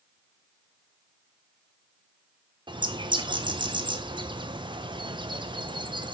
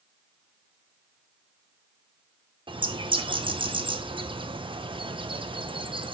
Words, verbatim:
(no speech)